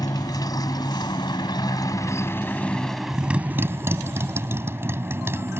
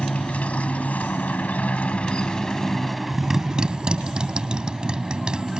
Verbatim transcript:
(no speech)